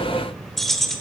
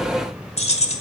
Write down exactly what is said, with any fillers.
(no speech)